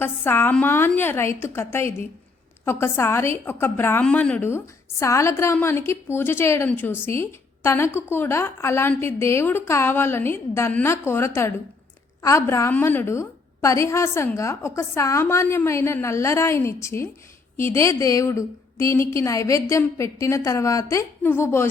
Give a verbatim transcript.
ఒక సామాన్య రైతు కథ ఇది. ఒకసారి ఒక బ్రాహ్మణుడు సాలగ్రామానికి పూజ చేయడం చూసి తనకు కూడా అలాంటి దేవుడు కావాలని దన్నా కోరతాడు. ఆ బ్రాహ్మణుడు పరిహాసంగా ఒక సామాన్యమైన నల్లరాయినిచ్చి, ఇదే దేవుడు, దీనికి నైవేద్యం పెట్టిన తర్వాతే నువ్వు భోజనం